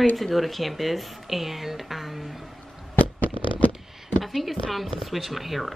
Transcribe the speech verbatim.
Ready to go to campus, and um I think it's time to switch my hair up.